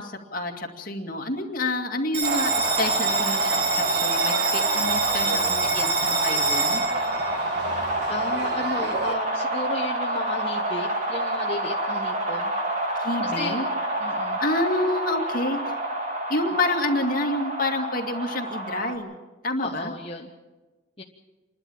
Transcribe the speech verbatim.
sa, ah, chop suey 'no, ano yung, ah, ano yung mga specialty niyo sa chop suey? May spe may special ingredients ba kayo dun? Ah, ano, um, siguro yun yung mga hibe, yung maliliit na hipon. Kasi Hibe? mm. Ah, okey. Yung parang ano na, yung parang puwede mo siyang i-dry, tama ba? Oo, yun. Yun.